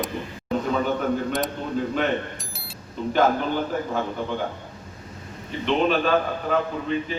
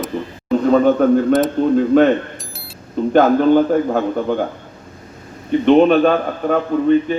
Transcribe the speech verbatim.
मंत्रिमंडळाचा निर्णय तो निर्णय तुमच्या आंदोलनाचा एक भाग होता बघा की दोन हजार अकरा पूर्वीचे